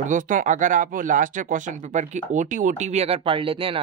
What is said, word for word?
और दोस्तों अगर आप लास्ट क्वेश्चन पेपर की ओटी ओटी भी अगर पढ़ लेते हैं ना